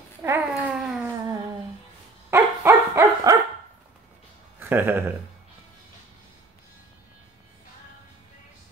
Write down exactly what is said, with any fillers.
Ah.